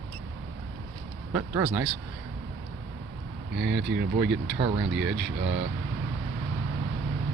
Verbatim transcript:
But draw's nice. And if you can avoid getting tar around the edge, uh,